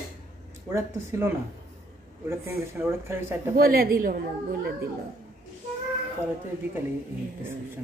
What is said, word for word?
ওটা তো ছিল না, ওটা থেকে গেছে না, ওটা খালি চারটা বলে দিল, আমার বলে দিল পরে তো বিকালে